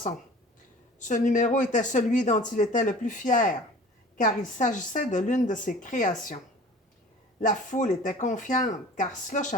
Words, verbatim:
Ce numéro était celui dont il était le plus fier, car il s'agissait de l'une de ses créations. La foule était confiante, car Slush